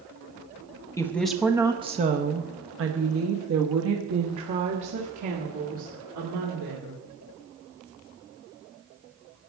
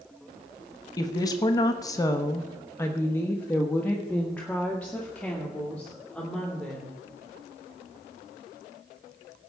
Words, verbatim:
If this were not so, I believe there would have been tribes of cannibals among them.